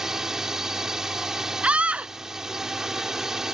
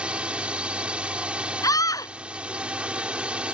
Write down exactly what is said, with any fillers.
(no speech)